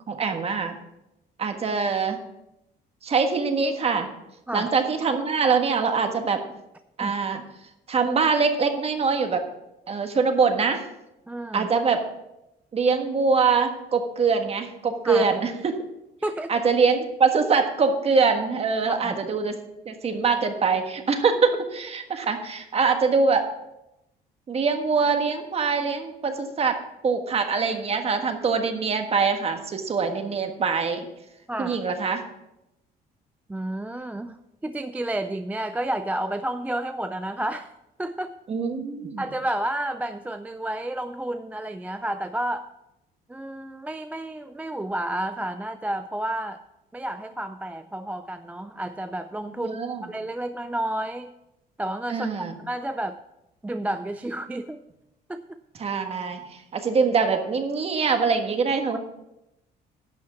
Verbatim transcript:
ของแอมอะอาจจะใช้ทีละนิดค่ะ หลังจาค่ะกที่ทำหน้าแล้วเนี่ยเราอาจจะแบบอ่าทำบ้านเล็กๆน้อยๆอยู่แบบเออชนบทนะอือาจจะมแบบเลี้ยงวัวกบเกลื่อนไงกบเกลื่อน ค่ะ อาจจะเลี้ยงปศุสัตว์กบเกลื่อนเอออาจจะดูจะจะซิมมากเกินไป นะคะอาจจะดูแบบเลี้ยงวัวเลี้ยงควายเลี้ยงปศุสัตว์ปลูกผักอะไรอย่างเงี้ยค่ะทำตัวเนียนๆไปอะค่ะสวยๆเนียนๆไปค่ะคุณหญิงล่ะคะอืมที่จริงกิเลสหญิงเนี่ยก็อยากจะเอาไปท่องเที่ยวให้หมดอะนะคะ อือาจจะมแบบว่าแบ่งส่วนหนึ่งไว้ลงทุนอะไรอย่างเงี้ยค่ะ แต่ก็ อืมไม่ไม่ไม่หวือหวาค่ะ น่าจะเพราะว่าไม่อยากให้ความแตกพอๆกันเนาะอาจจะแบบลงทุเอนอะไรอเล็กๆน้อยๆแต่ว่าเงินอ่ส่วนใหญ่น่าาจะแบบดื่มด่ำกับชีวิต ใช่อาจจะดื่มด่ำแบบเงียบๆอะไรอย่างงี้ก็ได้เนอะ